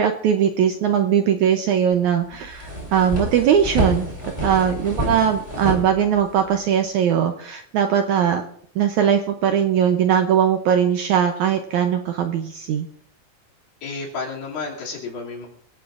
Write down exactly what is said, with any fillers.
activities na magbibigay sa'yo ng, ah, motivation at, ah, yung mga, ah, bagay na magpapasaya sa'yo dapat, ah, nasa life mo pa rin yun, ginagawa mo pa rin siya kahit gaano ka ka-busy. Eh, paano naman kasi 'di ba may